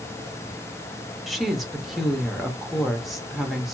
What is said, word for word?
She is peculiar, of course, having